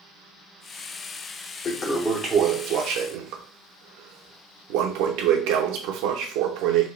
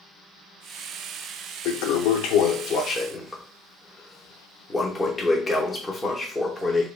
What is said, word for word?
The Gerber toilet flushing. one point two eight gallons per flush, four point eight